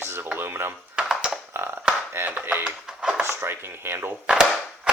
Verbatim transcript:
pieces of aluminum uh, and a striking handle.